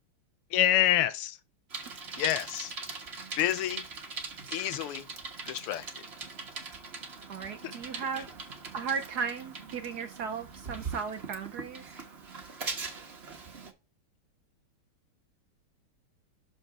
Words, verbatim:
Yes. Yes. Busy, easily distracted. All right. Do you have a hard time giving yourself some solid boundaries?